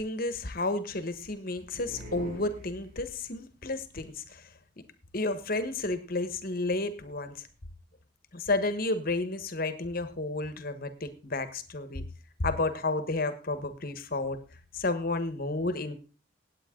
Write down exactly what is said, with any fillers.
Thing is how jealousy makes us overthink the simplest things. Y- Your friends replies late once. Suddenly, your brain is writing a whole dramatic backstory about how they have probably found someone more